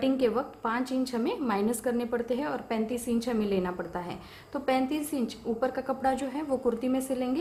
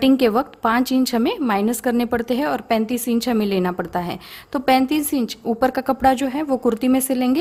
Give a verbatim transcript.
Cutting के वक्त पाँच इंच हमें माइनस करने पड़ते हैं और पैंतीस इंच हमें लेना पड़ता है। तो पैंतीस इंच ऊपर का कपड़ा जो है वो कुर्ती में सिलेंगे